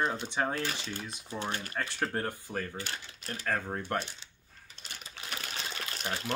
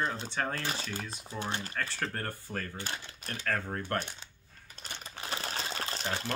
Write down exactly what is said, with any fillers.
of Italian cheese for an extra bit of flavor in every bite. Back